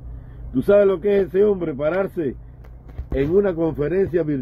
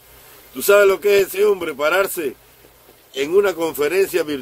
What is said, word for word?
¿Tú sabes lo que es ese hombre pararse en una conferencia virtual